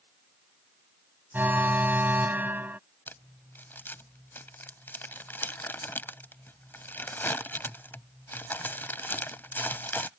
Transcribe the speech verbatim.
(no speech)